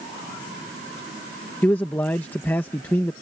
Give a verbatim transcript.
He was obliged to pass between the